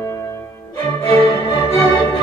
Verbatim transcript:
(no speech)